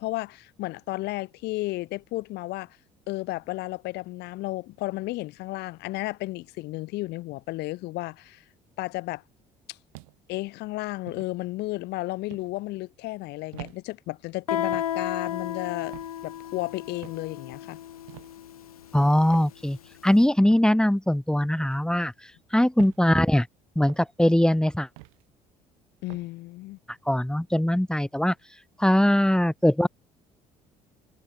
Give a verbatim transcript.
เพราะว่าเหมือนตอนแรกที่ได้พูดมาว่าเออแบบเวลาเราไปดำน้ำเราพอมันไม่เห็นข้างล่างอันนั้นอะเป็นอีกสิ่งหนึ่งที่อยู่ในหัวปาเลยก็คือว่าปาจะแบบเอ๊ะข้างล่างเออมันมืดมาเราไม่รู้ว่ามันลึกแค่ไหนอะไรเงี้ยแล้วจะแบบจะจินตนาการมันจะแบบกลัวไปเองเลยอย่างเงี้ยค่ะอ๋อโอเคอันนี้อันนี้แนะนำส่วนตัวนะคะว่าให้คุณปลาเนี่ยเหมือนกับไปเรียนในสายอืมก่อนเนาะจนมั่นใจแต่ว่าถ้าเกิดว่า